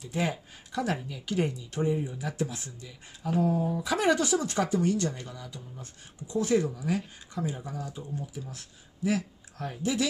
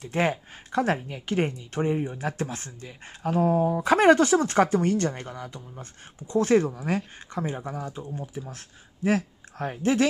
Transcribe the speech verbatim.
てて、かなりね、綺麗に撮れるようになってますんで、あのー、カメラとしても使ってもいいんじゃないかなと思います。高精度なね、カメラかなと思ってます。ね。はい。で、